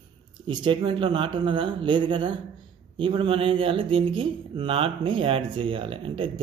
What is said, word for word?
ఈ స్టేట్మెంట్లో నాట్ ఉన్నదా? లేదు కదా. ఇప్పుడు మనం ఏం చేయాలి, దీనికి నాట్ని యాడ్ చేయాలి. అంటే